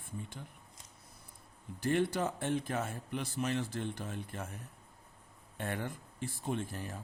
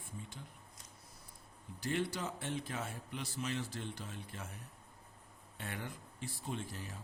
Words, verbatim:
Metre. Delta L क्या है, plus minus delta L क्या है, एरर, इसको लिखेंगे आप।